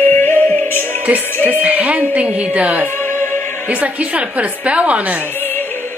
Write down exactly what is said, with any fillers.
This, this hand thing he does. He's like, he's trying to put a spell on us.